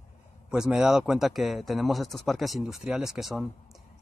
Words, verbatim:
pues me he dado cuenta que tenemos estos parques industriales que son